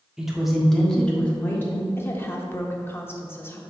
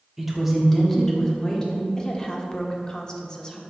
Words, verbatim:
It was indented with white. It had half-broken Constance's